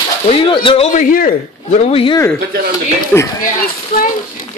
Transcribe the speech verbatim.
Where you go? They're over here. They're over here. Put that on the bench.